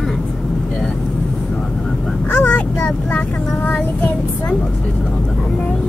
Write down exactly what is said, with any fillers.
Yeah. I like the black and the Harley Davidson.